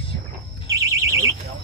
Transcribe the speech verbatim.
(no speech)